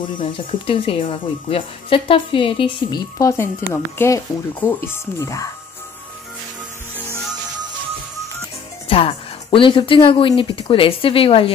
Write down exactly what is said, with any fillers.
오르면서 급등세 이어가고 있고요. 세타퓨엘이 십이 퍼센트 넘게 오르고 있습니다. 자, 오늘 급등하고 있는 비트코인 에스비 관련